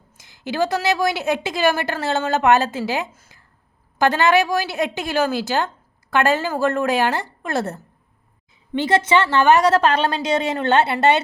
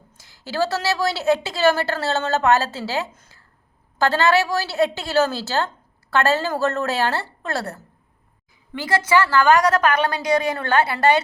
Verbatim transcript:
ഇരുപത്തൊന്ന് പോയിൻറ്റ് എട്ട് കിലോമീറ്റർ നീളമുള്ള പാലത്തിൻ്റെ പതിനാറ് പോയിൻറ്റ് എട്ട് കിലോമീറ്റർ കടലിന് മുകളിലൂടെയാണ് ഉള്ളത്. മികച്ച നവാഗത പാർലമെൻറ്റേറിയനുള്ള രണ്ടായിരത്തി